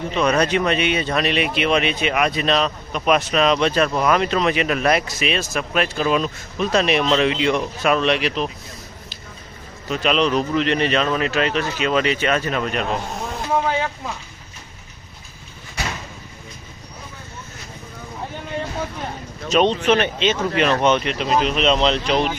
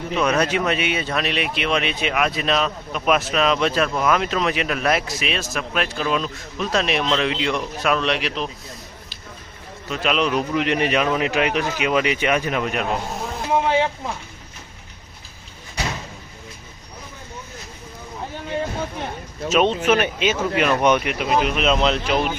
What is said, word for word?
તો હરાજીમાં જઈએ જાણી લઈએ કેવા રહે છે આજના કપાસના બજાર ભાવ। હા મિત્રો, મારી ચેનલ લાઇક શેર સબસ્ક્રાઈબ કરવાનું ભૂલતા નહીં। અમારો વિડીયો સારો લાગે તો તો ચાલો રૂબરૂ જઈને જાણવાની ટ્રાય કરશે કેવા રહે છે આજના બજાર ભાવ। ચૌદસો ને એક રૂપિયાનો ભાવ છે, તમે જોશો આ માલ ચૌદ